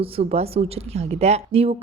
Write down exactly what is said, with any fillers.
ತುಂಬಾ ಸೂಚನೆಯಾಗಿದೆ. ನೀವು